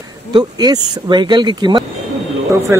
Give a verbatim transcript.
तो इस व्हीकल की कीमत तो